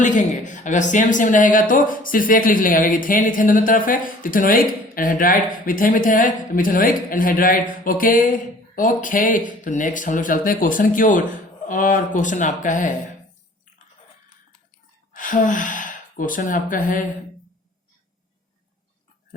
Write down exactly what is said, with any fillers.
लिखेंगे। अगर same same रहेगा तो सिर्फ एक लिख लेंगे। अगर इथेन इथेन दोनों तरफ है तो इथेनोइक एनहाइड्राइड, मिथेन मिथेन है तो मिथेनोइक एनहाइड्राइड। ओके ओके तो नेक्स्ट हम लोग चलते हैं क्वेश्चन की ओर, और क्वेश्चन आपका है क्वेश्चन आपका है